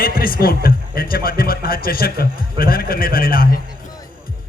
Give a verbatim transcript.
त्रिस्पोर्ट यांच्या माध्यमातून हा चषक प्रदान करण्यात आलेला आहे.